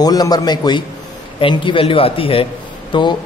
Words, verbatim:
whole number में कोई n की वैल्यू आती है तो